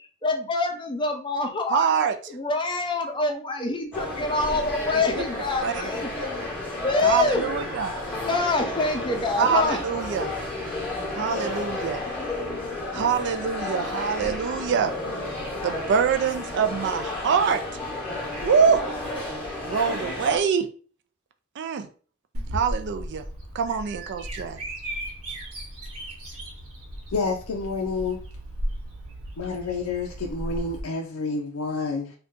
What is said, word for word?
The burdens of my heart, heart. rolled away. He took it all away, God. Hallelujah. God, thank you, God. Hallelujah. Hallelujah. Hallelujah. Hallelujah. The burdens of my heart, woo, rolled away. Mm. Hallelujah. Come on in, Coach Jack. Yes, good morning, moderators. Good morning, everyone.